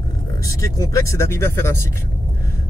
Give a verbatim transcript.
ce qui est complexe, c'est d'arriver à faire un cycle.